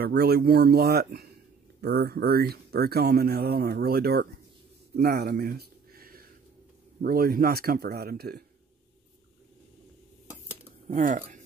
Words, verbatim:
A really warm light, very, very, very calming out on a really dark night. I mean, it's really nice comfort item too. All right,